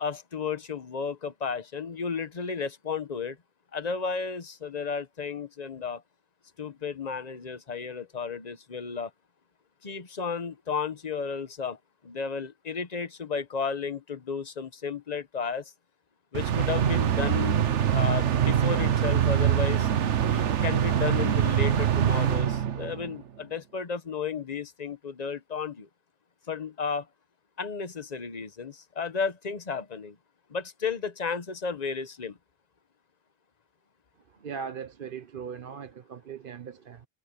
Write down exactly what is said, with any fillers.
of towards your work or passion, you literally respond to it. Otherwise, uh, there are things, and uh, stupid managers, higher authorities will uh, keeps on taunts you, or else uh, they will irritate you by calling to do some simpler tasks which could have been done uh, before itself. Otherwise, can be done in the later tomorrows. I mean, uh, despite of knowing these things, to they'll taunt you for uh, unnecessary reasons. Uh, there are things happening, but still the chances are very slim. Yeah, that's very true. You know, I can completely understand.